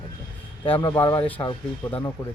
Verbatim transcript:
থাকে। তাই আমরা বারবার এর স্মারকলিপি প্রদানও করেছি।